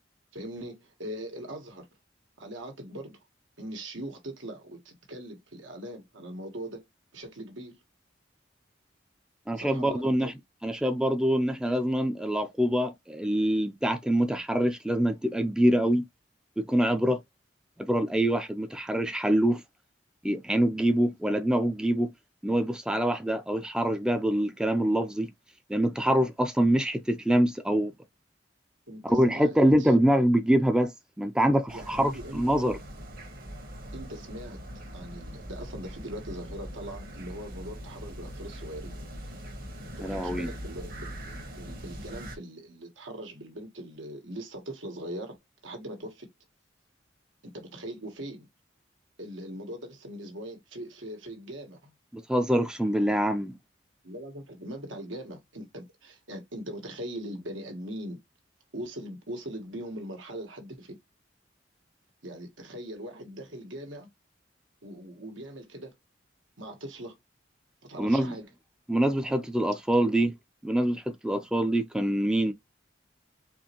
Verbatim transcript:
فاهمني؟ آه الازهر عليه عاتق برضه، ان الشيوخ تطلع وتتكلم في الاعلام على الموضوع ده بشكل كبير. انا شايف صح ولا برضو ان احنا انا شايف برضو ان احنا لازم العقوبه ال- بتاعه المتحرش لازم تبقى كبيره قوي، ويكون عبره عبره لاي واحد متحرش حلوف، ي- عينه تجيبه ولا دماغه تجيبه ان هو يبص على واحده او يتحرش بيها بالكلام اللفظي. لان التحرش اصلا مش حته لمس او انت او الحته اللي سمعت انت بدماغك بتجيبها بس، ما انت عندك يا التحرش حبيبي، انت بالنظر. انت سمعت عن ال- ده اصلا، ده في دلوقتي ظاهره طالعه اللي هو موضوع التحرش بالاطفال الصغيرين. انت يا ما خدتش لهوي. بالك ال- ال- الكلام في ال- اللي اتحرش بالبنت اللي لسه طفله صغيره لحد ما توفت؟ انت متخيل؟ وفين ال- الموضوع ده؟ لسه من اسبوعين في في في الجامع. بتهزر اقسم بالله يا عم. لا لا لا، في الامام بتاع الجامع. انت ب- يعني انت متخيل البني ادمين وصل وصلت بيهم المرحله لحد فين؟ يعني تخيل واحد داخل جامع و- و- وبيعمل كده مع طفله ما تعرفش بمناسبة حاجه. بمناسبة حتة الأطفال دي بمناسبة حتة الأطفال دي كان مين